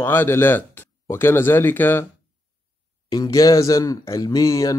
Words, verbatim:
معادلات، وكان ذلك إنجازا علميا